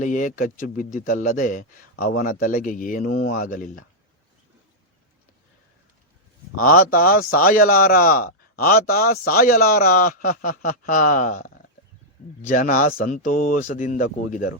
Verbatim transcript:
ತಲೆಯೇ ಕಚ್ಚು ಬಿದ್ದಿತಲ್ಲದೆ ಅವನ ತಲೆಗೆ ಏನೂ ಆಗಲಿಲ್ಲ. ಆತ ಸಾಯಲಾರ, ಆತ ಸಾಯಲಾರ. ಜನ ಸಂತೋಷದಿಂದ ಕೂಗಿದರು.